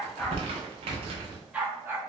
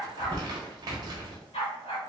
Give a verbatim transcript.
(no speech)